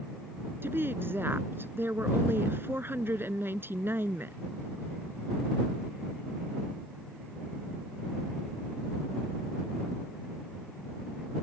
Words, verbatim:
To be exact, there were only four hundred ninety-nine men.